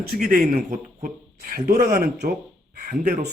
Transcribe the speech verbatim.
축이 되어 있는 곳, 곧 잘 돌아가는 쪽 반대로